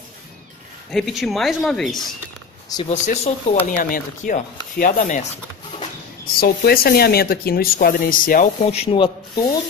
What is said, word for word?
Repetir mais uma vez. Se você soltou o alinhamento aqui, ó, fiada mestra. Soltou esse alinhamento aqui no esquadro inicial, continua todo